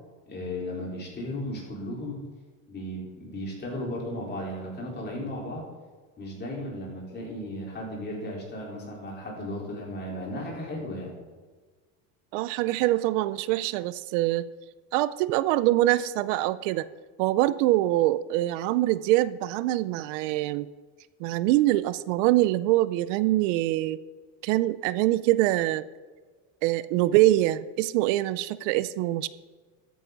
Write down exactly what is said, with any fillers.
آآ لمّا بيشتغلوا مش كلّهم بي بيشتغلوا برضه مع بعض، يعني لو كانوا طالعين مع بعض مش دايمًا لمّا تلاقي حد بيرجع يشتغل مثلًا مع الحد اللي هو طلع معاه، مع إنها حاجة حلوة يعني. آه، حاجة حلوة طبعًا مش وحشة، بس آه، بتبقى برضه منافسة بقى وكده. هو برضه آآ عمرو دياب عمل مع مع مين الأسمراني اللي هو بيغني كان أغاني كده آآ نوبية، اسمه إيه؟ أنا مش فاكرة اسمه مش